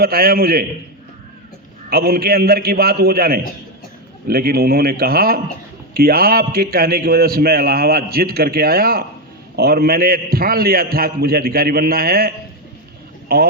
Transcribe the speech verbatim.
बताया मुझे, अब उनके अंदर की बात वो जाने, लेकिन उन्होंने कहा कि आपके कहने की वजह से मैं इलाहाबाद जिद करके आया और मैंने ठान लिया था कि मुझे अधिकारी बनना है। और